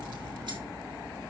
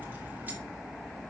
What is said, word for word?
(no speech)